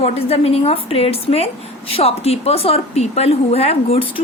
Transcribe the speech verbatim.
What is the meaning of tradesmen? Shopkeepers or people who have goods to